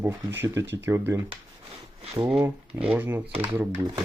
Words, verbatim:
або включити тільки один, то можна це зробити.